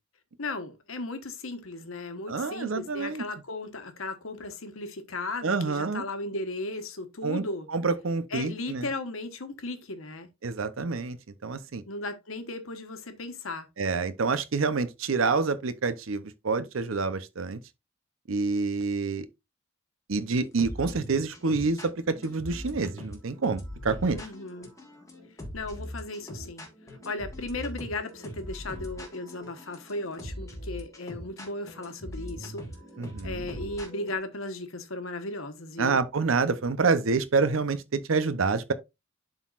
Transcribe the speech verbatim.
Não, é muito simples, né, é muito Ah, simples, tem aquela exatamente. conta aquela compra simplificada que já tá Aham. lá o endereço, Com tudo, compra com um é clique, né. literalmente um clique, né. Exatamente, então assim Não dá nem tempo de você pensar. É, então acho que realmente tirar os aplicativos pode te ajudar bastante, e e de e com certeza excluir os aplicativos dos chineses, não tem como, ficar com eles. Uhum. Não, eu vou fazer isso sim. Olha, primeiro obrigada por você ter deixado eu eu desabafar, foi ótimo, porque é muito bom eu falar sobre isso, eh, Uhum. e obrigada pelas dicas, foram maravilhosas, Ah, viu. por nada, foi um prazer, espero realmente ter te ajudado, espe